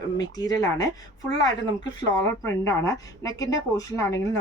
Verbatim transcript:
മെറ്റീരിയലാണ്. ഫുള്ളായിട്ട് നമുക്ക് ഫ്ലോറൽ പ്രിൻ്റാണ്. നെക്കിൻ്റെ പോർഷനിലാണെങ്കിൽ